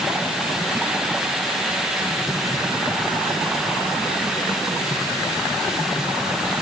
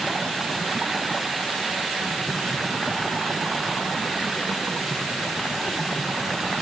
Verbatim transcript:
(no speech)